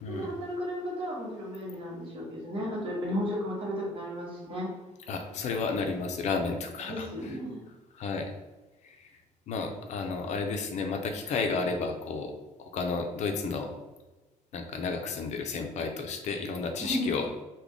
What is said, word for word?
でも働かれる方はもちろん便利なんでしょうけどね。あとやっぱり日本食も食べたくなりますしね。あ、それはなります。ラーメンとか。ですよね。はい。まあ、あの、あれですね。また機会があれば、こう、他のドイツのなんか長く住んでる先輩としていろんな知識を